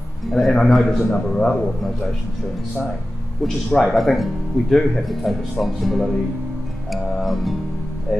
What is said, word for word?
And, and I know there's a number of other organisations doing the same, which is great. I think we do have to take responsibility um,